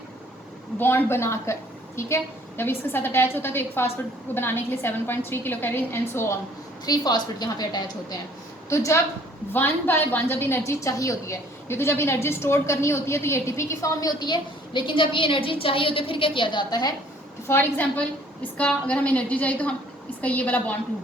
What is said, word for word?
Bond बनाकर, ठीक है। जब इसके साथ अटैच होता है तो एक फास्फेट को बनाने के लिए seven point three kilo calorie and so on, three phosphate यहाँ पे अटैच होते हैं। तो जब वन बाय वन जब एनर्जी चाहिए होती है, क्योंकि जब एनर्जी स्टोर करनी होती है तो ये एटीपी की फॉर्म में होती है, लेकिन जब ये एनर्जी चाहिए होती है फिर क्या किया जाता है। फॉर एग्जांपल इसका अगर हमें एनर्जी चाहिए तो हम इसका ये वाला बॉन्ड टूट